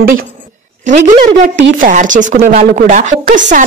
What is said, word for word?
regular గా tea తయారు చేసుకునే వాళ్ళు కూడా ఒక్కసారి